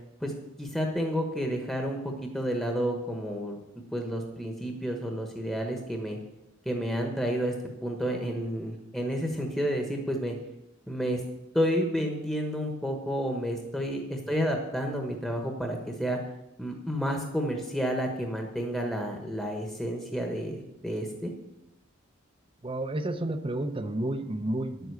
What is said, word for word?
Pues, quizá tengo que dejar un poquito de lado como, pues, los principios o los ideales que me que me han traído a este punto en en ese sentido de decir, pues, me me estoy vendiendo un poco o me estoy estoy adaptando mi trabajo para que sea m más comercial a que mantenga la la esencia de de este. Wow, esa es una pregunta muy, muy